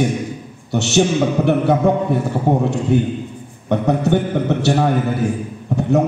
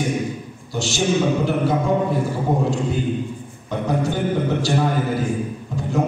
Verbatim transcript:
to shim ban padan kapok ke kaporo jubi ban pantret ban perjanai tadi long